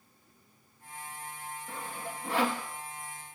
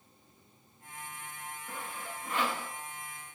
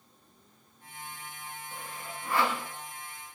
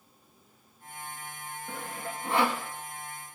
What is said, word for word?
(no speech)